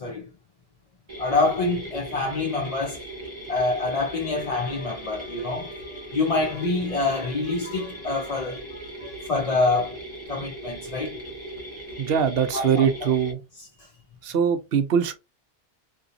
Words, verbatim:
sorry, adopting a family members, uh, adopting a family member, you know, you might be uh, realistic uh, for for the commitments, right? Yeah, that's Apart very from true. commitments. So people sh-